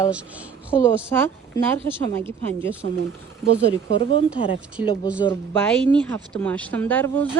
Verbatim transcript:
خلاصه نرخش هم اگه پنجاه سومون بازاری کاروان طرف تیلا بازار بینی هفتم و هشتم دروازه